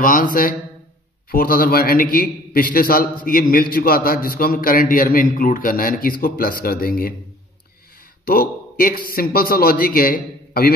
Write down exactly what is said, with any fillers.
Advance है four thousand one, यानी कि पिछले साल ये मिल चुका था जिसको हम करंट ईयर में इंक्लूड करना है, यानी कि इसको प्लस कर देंगे। तो एक सिंपल सा लॉजिक है, अभी